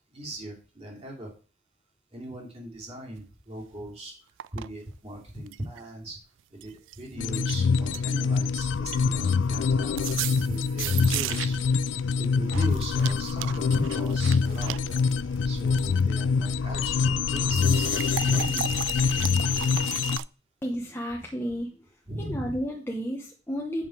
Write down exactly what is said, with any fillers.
easier than ever. Anyone can design logos, create marketing plans, edit videos, or analyze data with A I tools. It reduces our startup costs a lot, so A I might actually bring some money. Exactly. In earlier days, only